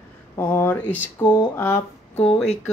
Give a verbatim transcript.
और इसको आपको एक